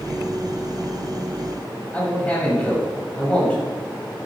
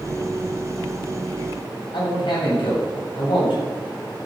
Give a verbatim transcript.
I will have and go. I won't.